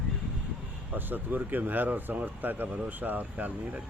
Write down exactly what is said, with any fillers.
और सतगुरु के मेहर और समर्थता का भरोसा और ख्याल नहीं रखें।